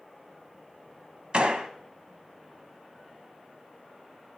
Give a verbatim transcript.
(no speech)